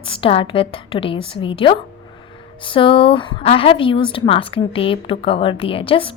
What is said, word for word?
Start with today's video. So I have used masking tape to cover the edges,